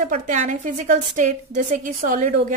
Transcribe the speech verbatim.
पढ़ते आ रहे हैं फिजिकल स्टेट, जैसे कि सॉलिड हो गया,